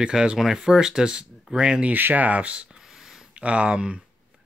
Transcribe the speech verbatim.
because when I first just ran these shafts, um,